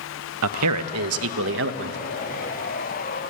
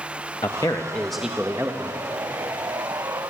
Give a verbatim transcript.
A parrot is equally eloquent.